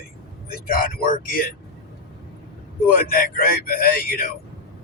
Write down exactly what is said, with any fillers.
was trying to work it. It wasn't that great, but hey, you know,